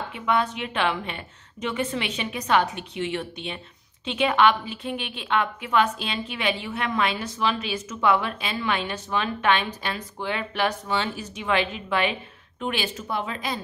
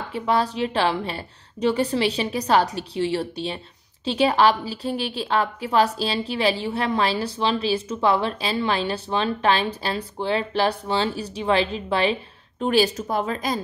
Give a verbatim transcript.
आपके पास ये टर्म है जो कि समेशन के साथ लिखी हुई होती है, ठीक है। आप लिखेंगे कि आपके पास ए एन की वैल्यू है minus one raise to power N minus one times N square plus one is divided by two raise to power N.